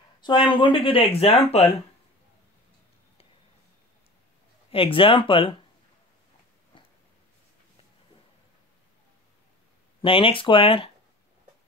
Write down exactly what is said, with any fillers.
So I am going to give the example. Example. nine x square